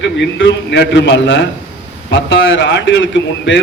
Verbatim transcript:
இன்றும் நேற்றும் அல்ல, பத்தாயிரம் ஆண்டுகளுக்கு முன்பே